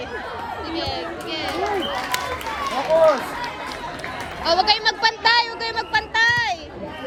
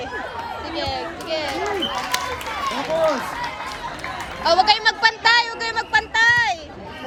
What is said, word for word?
Sige, sige. Oh, huwag kayong magpantay, huwag kayong magpantay.